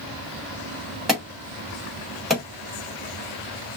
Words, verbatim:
(no speech)